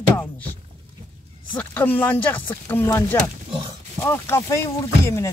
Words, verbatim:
dalmış. Sıkkımlanacak sıkkımlanacak. Ah kafayı vurdu yemin ederim.